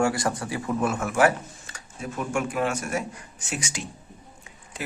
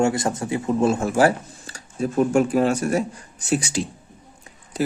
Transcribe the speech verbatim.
ছাত্ৰ ছাত্ৰী ফুটবল ভাল পায় যে ফুটবল কিমান আছে যে ষাঠি